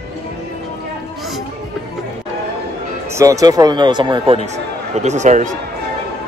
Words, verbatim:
So until further notice, I'm wearing Courtney's, but this is hers.